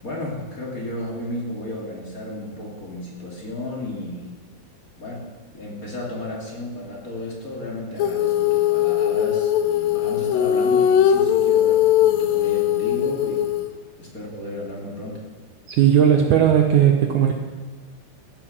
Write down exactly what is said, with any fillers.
Bueno, creo que yo hoy mismo voy a organizar un poco mi situación y, bueno, empezar a tomar acción para todo esto. Realmente agradezco tus palabras. Vamos a estar hablando, sí, sí, quiero hablar contigo y espero poder hablar muy pronto. Sí, yo a la espera de que te comunique.